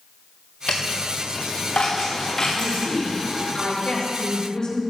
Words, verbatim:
I guess he was